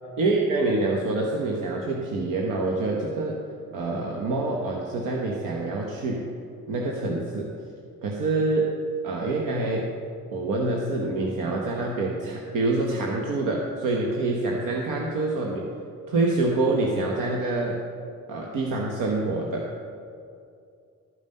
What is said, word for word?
因为刚才你讲说的是你想要去体验嘛，我觉得这个呃 more on 是在你想要去那个城市，可是呃，因为刚才我问的是你想要在那边长，比如说常住的，所以你可以想象看，就是说你退休过后，你想要在那个呃地方生活的。